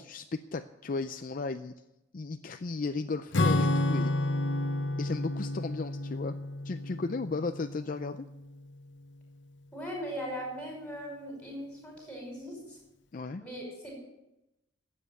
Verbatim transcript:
du spectacle, tu vois, ils sont là, ils, ils crient, ils rigolent fort et tout, et, et j'aime beaucoup cette ambiance, tu vois. Tu, tu connais ou pas? Enfin, t'as t'as déjà regardé? Ouais, mais il y a la même euh, émission qui existe, Ouais. mais c'est